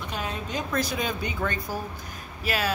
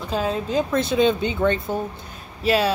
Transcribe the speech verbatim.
Okay, be appreciative, be grateful. Yeah.